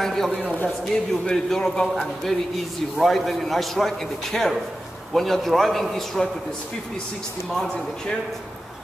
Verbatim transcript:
angle, you know, that give you very durable and very easy ride, very nice ride in the curve. When you're driving this truck with this fifty, sixty miles in the curve,